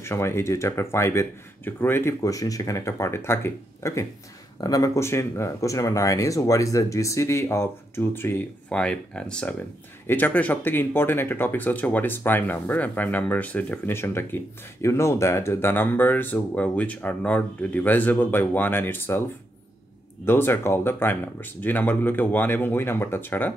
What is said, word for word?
সময় এই যে চ্যাপ্টার ফাইভের যে ক্রিয়েটিভ কোশ্চেন সেখানে একটা পার্টে থাকে। ওকে, number question question number nine is what is the GCD of two three five and seven. এই চ্যাপ্টারের সব থেকে ইম্পর্টেন্ট একটা টপিক্স হচ্ছে what is prime number and prime নাম্বারসের ডেফিনেশনটা কি। You know that the numbers which are not divisible by one and itself, those are called the prime numbers। যে নাম্বারগুলোকে one এবং ওই নাম্বারটা ছাড়া